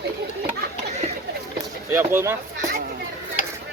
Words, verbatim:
ஐயா போதுமா?